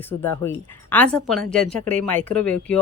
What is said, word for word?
सुद्धा होईल. आज आपण ज्यांच्याकडे मायक्रोवेव्ह किंवा